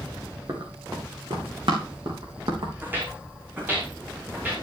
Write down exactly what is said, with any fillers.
(no speech)